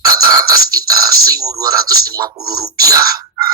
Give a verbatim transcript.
rata-rata sekitar seribu dua ratus lima puluh rupiah